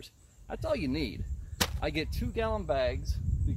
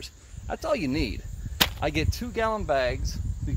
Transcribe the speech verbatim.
That's all you need. I get two gallon bags